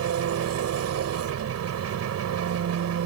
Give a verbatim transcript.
(no speech)